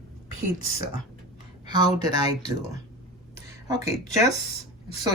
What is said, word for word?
pizza. How did I do? Okay, just so